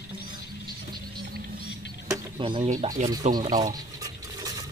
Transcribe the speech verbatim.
Mình đang đặt dân tung ở đó